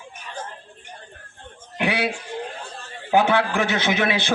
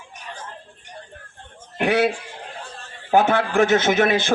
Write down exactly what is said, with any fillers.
হে পথাগ্রজ সুজনে